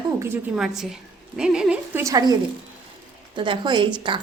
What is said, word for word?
উকি ঝুঁকি মারছে, নে নে নে তুই ছাড়িয়ে দে। তো দেখো এই